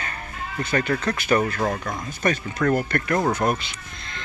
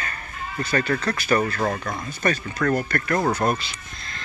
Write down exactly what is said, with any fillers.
Looks like their cook stoves are all gone. This place has been pretty well picked over, folks.